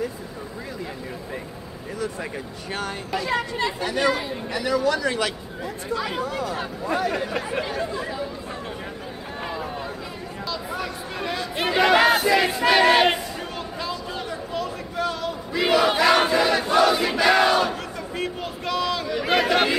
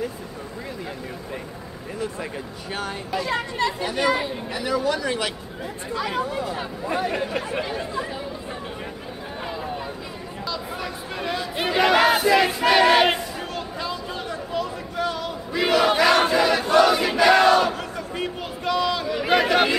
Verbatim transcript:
This is a really a new thing. It looks like a giant, like, and they're and they're wondering like, what's going on? Why? Six minutes. In about six minutes, we will counter the closing bell. We will counter the closing bell with the people's gong. With the